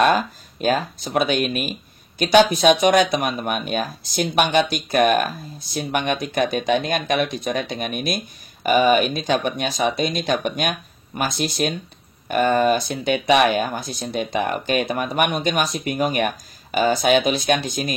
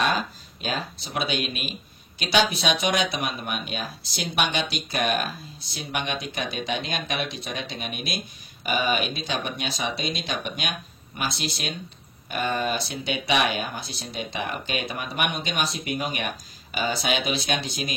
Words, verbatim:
ya, seperti ini. Kita bisa coret teman-teman ya, sin pangkat tiga, sin pangkat tiga theta ini kan kalau dicoret dengan ini, uh, ini dapatnya satu, ini dapatnya masih sin uh, sin theta ya, masih sin theta. Oke teman-teman, mungkin masih bingung ya, uh, saya tuliskan di sini.